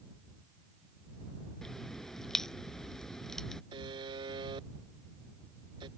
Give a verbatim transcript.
(no speech)